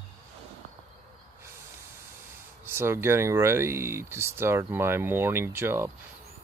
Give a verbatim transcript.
So getting ready to start my morning job.